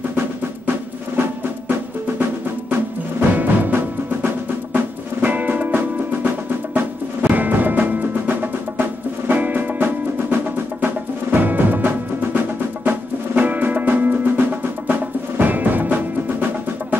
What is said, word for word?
(no speech)